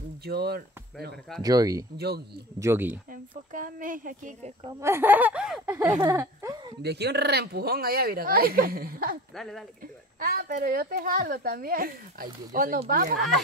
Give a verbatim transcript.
Yor, no. Yogi. Yogi. Yogi. Enfócame aquí que como. De aquí un reempujón allá, mira. Dale, dale. Que te vale. Ah, pero yo te jalo también. Ay, Dios, yo o nos vamos.